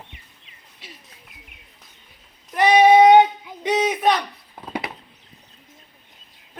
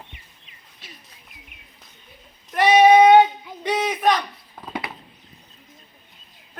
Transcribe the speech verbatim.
Red, Bisam.